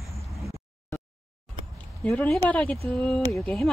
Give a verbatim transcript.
요런 해바라기도 요게 해마